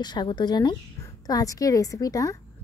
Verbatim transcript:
স্বাগত জানাই। তো আজকে রেসিপিটা